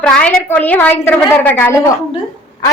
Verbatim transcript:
Broiler கோழியே வாங்கி தர மாட்டாருடா அழுவோம்.